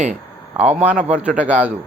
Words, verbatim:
అవమానపరచుట కాదు.